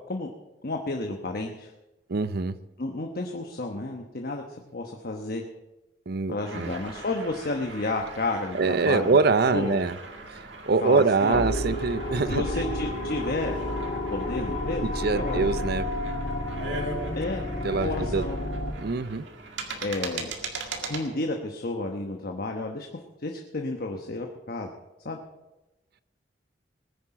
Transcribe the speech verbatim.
Como uma perda de um parente, Uhum. não não tem solução, né, não tem nada que você possa fazer Hum, pra ajudar, é. mas só de você aliviar a carga de É, trabalho da orar, pessoa, né. O falar assim: orar "Olha, sempre se você ti tiver podendo mesmo, pedir a ora". Deus, né. É, Pela vida oração. uhum. Eh, render a pessoa ali no trabalho: "Olha, deixa que eu deixa que eu termino pra você, vai pra casa", sabe.